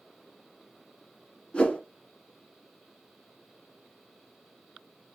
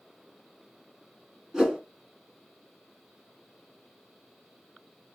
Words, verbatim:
(no speech)